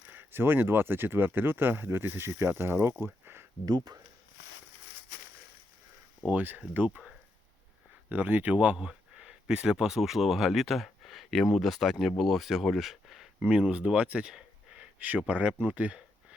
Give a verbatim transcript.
Сьогодні двадцять четверте лютого дві тисячі п'ятого року. Дуб. Ось дуб. Зверніть увагу, після посушливого літа йому достатньо було всього лиш мінус двадцять, щоб репнути